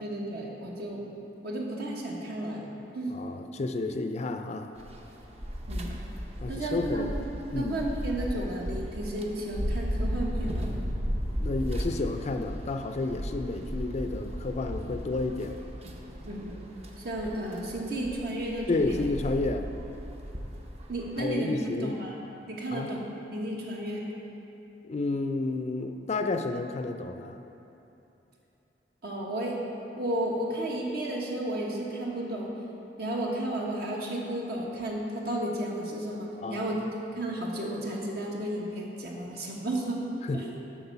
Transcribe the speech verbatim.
对对对，我就我就不太想看了。啊，确实有些遗憾啊。嗯，但是生活，科幻片那种的，你平时喜欢看科幻片吗？那也是喜欢看的，但好像也是美剧类的科幻会多一点。嗯，像呃《星际穿越》那种。对，《星际穿越》。你那你能懂吗？你看得懂《星际穿越》？嗯，大概是能看得懂的。哦，我也我我看一遍的时候我也是看不懂，然后我看完我还要去 Google 看它到底讲的是什么，然后我看了好久我才知道这个影片讲了什么。